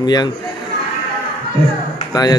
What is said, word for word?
yang saya